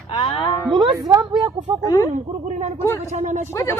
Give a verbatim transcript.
Ah. Munoziva mbuya kufa kuri mukuru kuri nani kuti kuchana na chito.